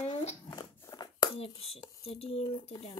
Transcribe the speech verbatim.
Saya bisa tadi tidak